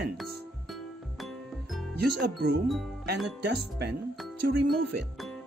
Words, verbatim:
Use a broom and a dustpan to remove it.